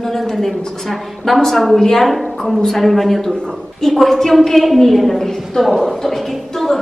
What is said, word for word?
No lo entendemos, o sea, vamos a googlear cómo usar el baño turco. Y cuestión que, miren lo que es todo, todo es que todo